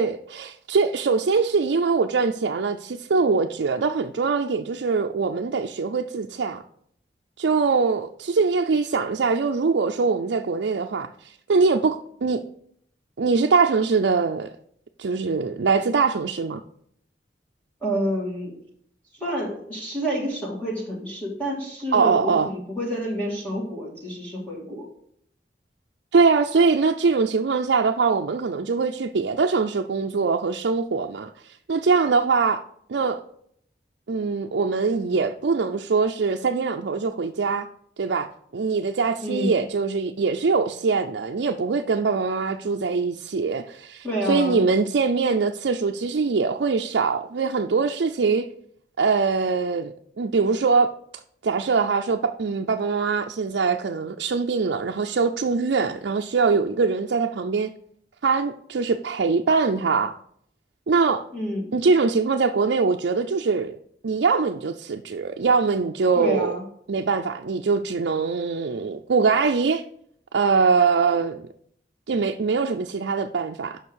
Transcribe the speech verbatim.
对，这首先是因为我赚钱了，其次我觉得很重要一点就是我们得学会自洽。就其实你也可以想一下，就如果说我们在国内的话，那你也不你你是大城市的，就是来自大城市吗？嗯，算是在一个省会城市，但哦是我可能哦哦，不会在那里面生活，即使是回国。对呀，所以那这种情况下的话，我们可能就会去别的城市工作和生活嘛。那这样的话，那嗯，我们也不能说是三天两头儿就回家，对吧？你的假期也嗯，就是也是有限的，你也不会跟爸爸妈妈住在一起，对啊，所以你们见面的次数其实也会少。所以很多事情，呃，嗯比如说假设哈，说爸嗯爸爸妈妈现在可能生病了，然后需要住院，然后需要有一个人在他旁边看，就是陪伴他。那你嗯，这种情况在国内，我觉得就是你要么你就辞职，要么你就对啊，没办法，你就只能雇个阿姨，呃，也没没有什么其他的办法。